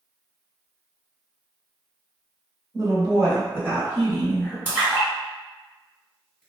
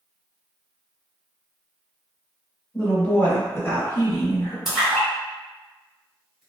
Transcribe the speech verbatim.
little boy without heating in her car.